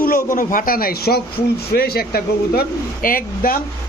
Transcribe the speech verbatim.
কোনো ফাটা নাই, সব ফুল ফ্রেশ একটা কবুতর, একদম